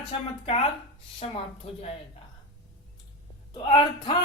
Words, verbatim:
चमत्कार समाप्त हो जाएगा। तो अर्थात